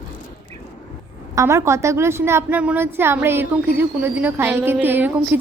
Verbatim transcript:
আমার কথাগুলো শুনে আপনার মনে হচ্ছে আমরা এরকম খিচুড়ি কোনোদিনও খাইনি, কিন্তু এরকম খিচুড়ি